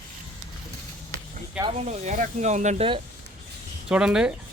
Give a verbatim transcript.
ఈ క్యాబిన్ ఏ రకంగా ఉందంటే చూడండి,